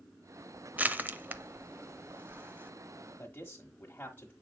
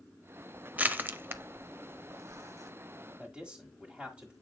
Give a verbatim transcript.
Edison would have to